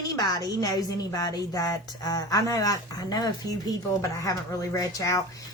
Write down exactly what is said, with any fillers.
anybody knows anybody that, uh, I know I, I know a few people, but I haven't really reached out